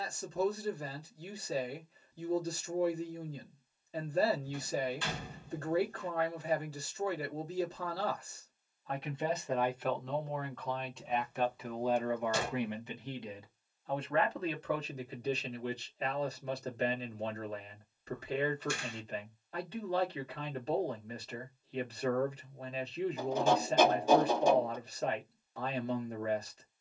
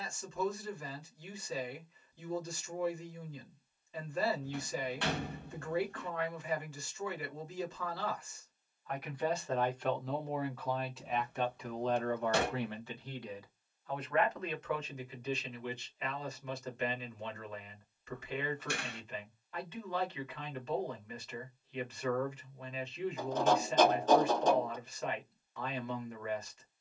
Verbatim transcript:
that supposed event, you say, you will destroy the Union. And then you say, the great crime of having destroyed it will be upon us. I confess that I felt no more inclined to act up to the letter of our agreement than he did. I was rapidly approaching the condition in which Alice must have been in Wonderland, prepared for anything. "I do like your kind of bowling, mister," he observed, when, as usual, he sent my first ball out of sight. I among the rest.